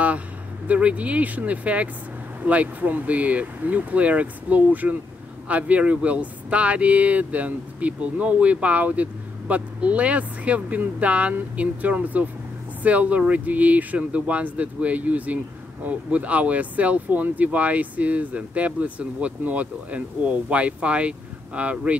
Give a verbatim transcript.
Uh, the radiation effects, like from the nuclear explosion, are very well studied and people know about it, but less have been done in terms of cellular radiation, the ones that we're using uh, with our cell phone devices and tablets and whatnot, and or Wi-Fi uh, radiation.